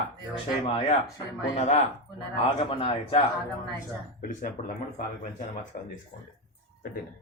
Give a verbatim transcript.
క్షేమాయ పునర ఆగమనాయ చ పిలిచినప్పుడు తమ్ముడు స్వామికి మంచిగా నమస్కారం చేసుకోండి. పెట్టిన